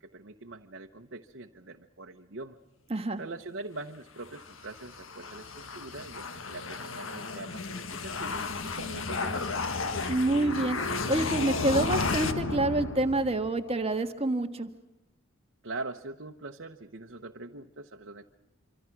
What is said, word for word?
que permite imaginar el contexto y entender mejor el idioma. Ajá. Relacionar imágenes propias con frases refuerza la estructura y hace que la conversación sea más significativa y menos orgánica. Muy bien. Oye, pues me quedó bastante claro el tema de hoy. Te agradezco mucho. Claro, ha sido todo un placer. Si tienes otra pregunta, sabes dónde